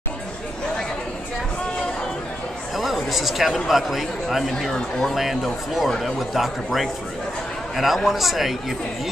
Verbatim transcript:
Hello, this is Kevin Buckley. I'm in here in Orlando, Florida with Doctor Breakthrough. And I want to say, if you